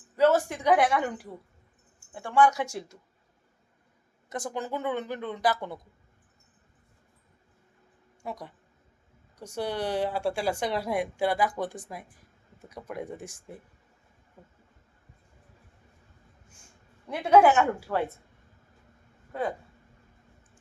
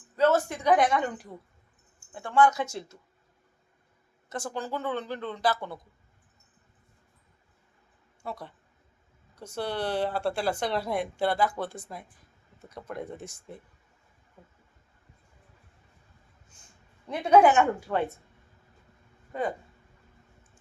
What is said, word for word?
व्यवस्थित घड्या घालून ठेवू, नाही तर मार खाशील तू. कसं पण गुंडळून बिंडळून टाकू नको, हो का. कसं आता त्याला सगळं नाही, त्याला दाखवतच नाही, कपड्याचं दिसते. नीट घड्या घालून ठेवायचं, कळलं.